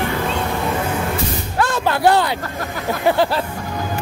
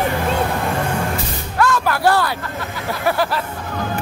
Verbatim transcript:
Oh my God!